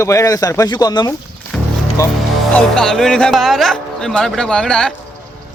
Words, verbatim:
ભાઈ સરપંચ શું કોમ હું ચાલુ નહીં થાય બહાર મારા બેટા વાગડા